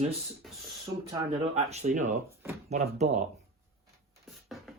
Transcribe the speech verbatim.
Sometimes I don't actually know what I've bought.